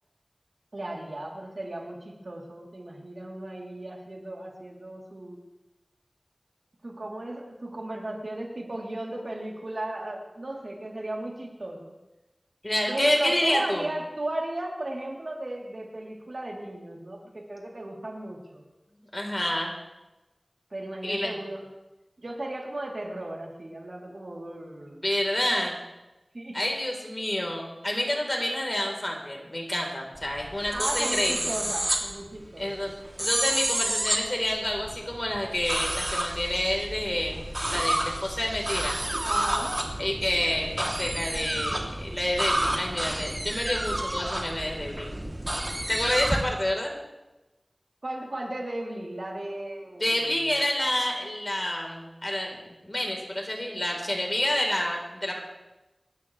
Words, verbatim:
Le haría, pero sería muy chistoso. ¿Te imaginas uno ahí haciendo, haciendo su, su, ¿cómo es? Sus conversaciones tipo guión de película? No sé, que sería muy chistoso. Claro, Por ¿qué, qué ejemplo, tú dirías tú? harías, tú harías, por ejemplo, de, de película de niños, ¿no? Porque creo que te gustan mucho. Ajá. Pero Y imagínate la, uno. Yo sería como de terror, así, hablando como. ¿verdad? Sí. Ay, Dios mío. A mí me encanta también la de Adam Sandler. Me encanta. O sea, es una Ah, cosa son muy increíble. chistosas, son muy chistosas. Entonces, entonces mis conversaciones serían algo así como las que, las que mantiene él de la de, de esposa de mentira. Ajá. Y que este, la de la de Debbie. Ay, mírate. Yo me río mucho con esos memes de Debbie. ¿Te acuerdas de esa parte, verdad? ¿Cuál, cuál de Devlin? La de. Debbie era la, la, la Menes, por así decir, la archienemiga de la, de la